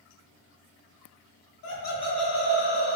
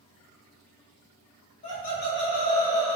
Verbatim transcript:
(no speech)